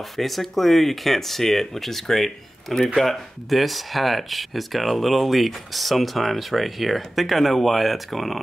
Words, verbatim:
Basically, you can't see it, which is great. And we've got this hatch has got a little leak sometimes right here. I think I know why that's going on.